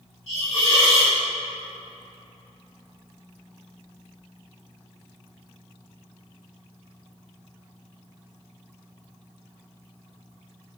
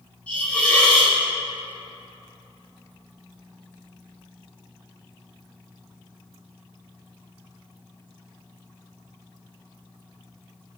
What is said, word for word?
(no speech)